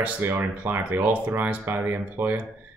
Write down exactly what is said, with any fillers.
expressly or impliedly authorised by the employer.